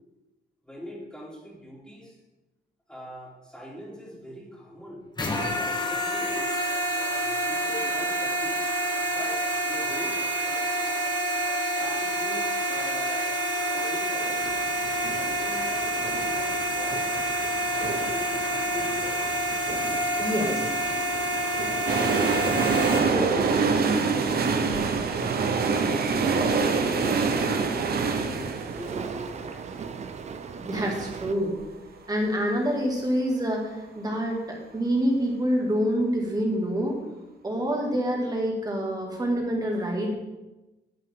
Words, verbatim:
When it comes to duties, uh, silence is very common. Everybody, uh, people love talking, but they don't start starting with uh, sorry for something like sorry for something which is happening in the office. Yes. That's true. And another issue is uh, that many people don't even know all their like uh, fundamental right